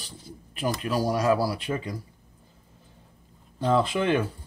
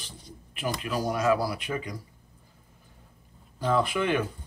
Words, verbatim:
junk you don't want to have on a chicken. Now I'll show you